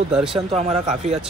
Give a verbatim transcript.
तो दर्शन तो हमारा काफ़ी अच्छा